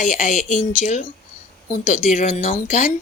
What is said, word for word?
ay ay angel untuk direnungkan